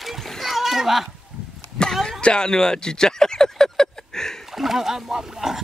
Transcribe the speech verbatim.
Cha nữa chị cha.